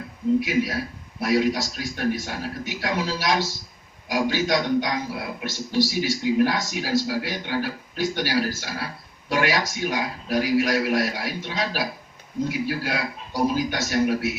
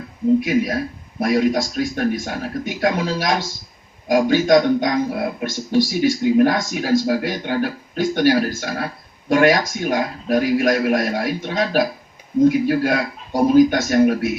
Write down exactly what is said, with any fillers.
mungkin ya mayoritas Kristen di sana, ketika mendengar uh, berita tentang uh, persekusi, diskriminasi dan sebagainya terhadap Kristen yang ada di sana, bereaksilah dari wilayah-wilayah lain terhadap mungkin juga komunitas yang lebih